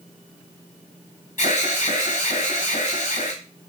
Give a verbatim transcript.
(no speech)